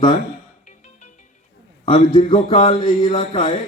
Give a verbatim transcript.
আমি দীর্ঘকাল এই এলাকায়